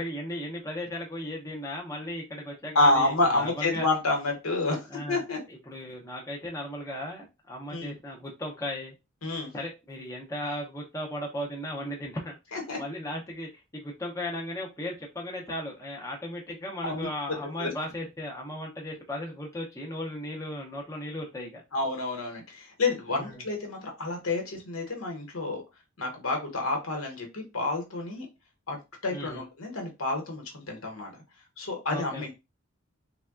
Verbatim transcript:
ఎన్ని ఎన్ని ప్రదేశాలకు ఏది తిన్నా మళ్ళీ ఇక్కడికొచ్చాక ఆ! అది అమ్మ అమ్మ చేతి నార్మల్‌గా వంట అన్నట్టు. ఆ! ఇప్పుడు నాకైతే నార్మల్‌గా అమ్మ హ్మ్. చేసిన గుత్తొంకాయ హ్మ్. సరే మీరు ఎంత గుత్తో, వడపావు తిన్నా అవన్నీ తింటా. మళ్ళీ లాస్ట్‌కి ఈ గుత్తొంకాయ అనంగానే పేరు చెప్పంగానే చాలు ఆహ్, ఆటోమేటిక్‌గా మనకు అవును. ఆ అమ్మ ప్రాసెస్ అమ్మ వంట చేసే ప్రాసెస్ గుర్తొచ్చి నోళ్ళు నీళ్ళు నోట్లో నీళ్ళు ఊరుతాయిక. అవునవునవునండి. లేదు వంటలో ఆ! అయితే మాత్రం అలా తయారు చేసిందైతే మా ఇంట్లో నాకు బాగా గుర్తు. ఆపాలని చెప్పి పాలతోని అట్టు టైప్‌లోనే హ్మ్. ఉంటుంది. దాన్ని పాలతో ముంచుకొని తింటాం మాట. సో, అది ఓకే. అమ్మ